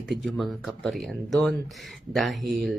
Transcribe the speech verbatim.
yung mga kaparian doon dahil